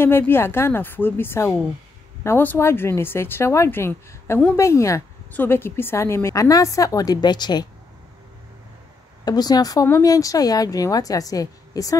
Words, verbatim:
ema bi a Ghana fo ebisa wo na wo so wadwen ne se kire wadwen ehu behia so obekipisa na eme anase ode beche ebusuafo mo mi enkire ya adwen wati ase